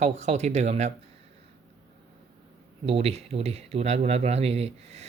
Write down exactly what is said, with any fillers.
เข้าเข้าที่เดิมนะครับดูดิดูดิดูนะดูนะดูนะนี่นี่